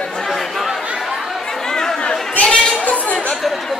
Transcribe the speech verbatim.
Tienen un